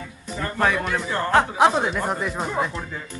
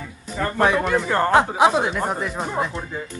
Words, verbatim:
いっぱいもらいました。あ、後でね撮影しますね。